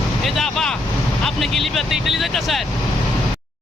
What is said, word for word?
এই যে আপা, আপনি কি লিবিয়াতে ইটালি যাইতেছেন?